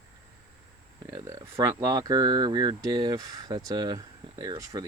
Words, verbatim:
We have the front locker, rear diff. That's a there's for the